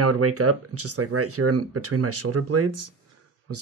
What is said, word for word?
I would wake up and just like right here in between my shoulder blades was